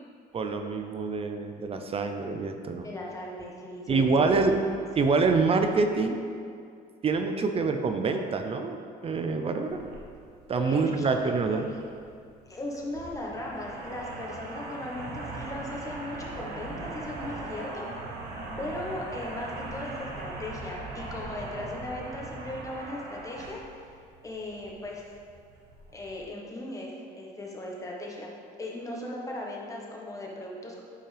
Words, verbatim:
por lo mismo de, de la sangre y esto, ¿no? De la sangre, sí. sí igual, el, igual el marketing tiene mucho que ver con ventas, ¿no? Eh, Bárbara, está muy relacionado. Es una de las ramas. Las personas normalmente sí lo asocian mucho con ventas, eso es muy cierto, pero eh, más que todo es estrategia. Y como detrás de una venta siempre hay una buena estrategia, eh, pues, eh, en fin, es, es eso, estrategia. Eh, no solo para ventas como de productos